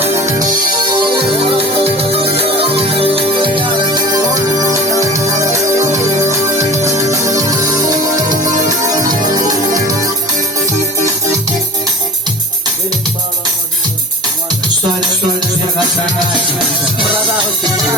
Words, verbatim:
Story, story, story,